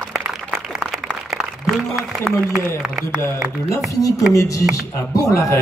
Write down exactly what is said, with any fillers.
Benoît Crémolière de l'Infini Comédie à Bourg-la-Reine.